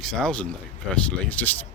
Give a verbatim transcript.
thousand though, personally. It's just